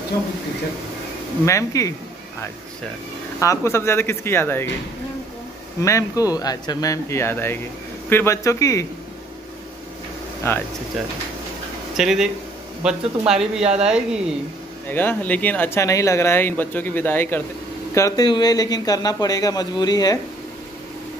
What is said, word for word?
Ma'am की? अच्छा, आपको सबसे ज़्यादा किसकी याद आएगी? मैम को। अच्छा, मैम की याद आएगी। फिर बच्चों की? अच्छा चलो, चलिए देख बच्चों तुम्हारी भी याद आएगी। लेकिन अच्छा नहीं लग रहा है इन बच्चों की विदाई करते करते हुए, लेकिन करना पड़ेगा, मजबूरी है।